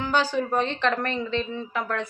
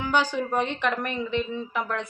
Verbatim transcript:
ತುಂಬ ಸುಲಭವಾಗಿ ಕಡಿಮೆ ಇಂಗ್ರೀಡಿಯೆಂಟ್ನ ಬಳಸಿ